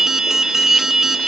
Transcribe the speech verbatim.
(no speech)